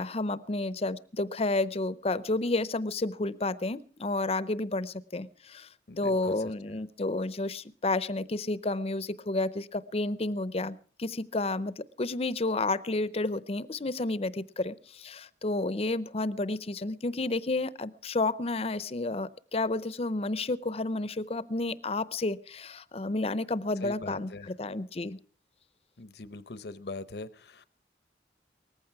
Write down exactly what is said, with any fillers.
हम अपने जब दुःख है जो क जो भी है सब उससे भूल पाते हैं और आगे भी बढ़ सकते हैं। तो बिल्कुल सच है। उम, तो जो श पैशन है किसी का म्यूज़िक हो गया, किसी का पेंटिंग हो गया, किसी का मतलब कुछ भी जो आर्ट रिलेटेड होती हैं उसमें समय व्यतीत करें। तो ये बहुत बड़ी चीज़ है क्योंकि देखिए अब शौक ना ऐसी अ, क्या बोलते हैं सो मनुष्य को हर मनुष्य को अपने आप से अ, मिलाने का बहुत सही बड़ा काम बात है। करता है। जी। जी, बिल्कुल सच बात है।